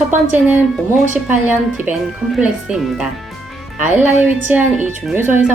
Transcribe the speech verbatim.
첫 번째는 모모 십팔 년 디벤 컴플렉스입니다. 아일라에 위치한 이 종유소에서